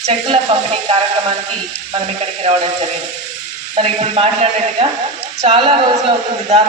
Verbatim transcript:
చెక్కుల పంపిణీ కార్యక్రమానికి మనం ఇక్కడికి రావడం జరిగింది. మరి ఇప్పుడు మాట్లాడేట్టుగా చాలా రోజులు అవుతుంది.